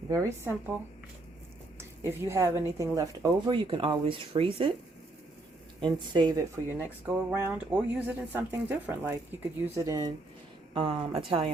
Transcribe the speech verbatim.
Very simple. If you have anything left over, you can always freeze it and save it for your next go around, or use it in something different. Like you could use it in um, Italian